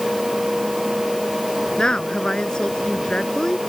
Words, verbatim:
Now, have I insulted you dreadfully?